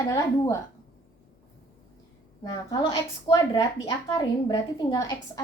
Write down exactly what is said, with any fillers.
adalah dua. Nah, kalau X kuadrat diakarin berarti tinggal X